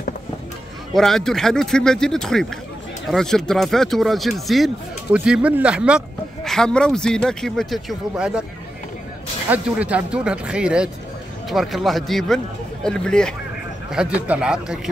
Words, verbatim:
وراه عنده الحانوت في مدينه خريبكه. راجل درافات وراجل زين وديما اللحمه حمراء وزينه كما تشوفوا معنا. حدوا نتعبدون هاد الخيرات تبارك الله ديما المليح. هذه الطلعه